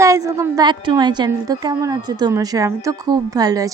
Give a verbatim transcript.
Guys, welcome back to my channel. তো কেমন আছো তোমরা সবাই? আমি তো খুব ভালো আছি।